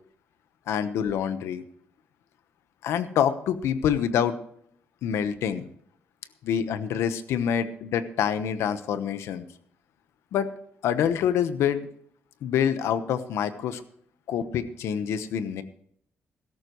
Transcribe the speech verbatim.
and do laundry and talk to people without melting. We underestimate the tiny transformations. But adulthood is built, built out of microscopic changes we name.